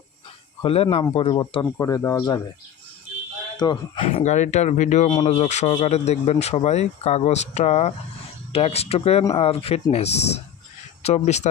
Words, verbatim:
হলে নাম পরিবর্তন করে দেওয়া যাবে। তো গাড়িটার ভিডিও মনোযোগ সহকারে দেখবেন সবাই। কাগজটা ট্যাক্স টোকেন আর ফিটনেস চব্বিশ